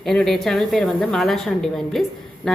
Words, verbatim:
என்னுடைய சேனல் பேர் வந்து மாலா ஷான் டிவைன் பிளிஸ்.